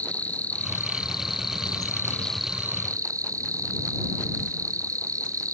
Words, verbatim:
(no speech)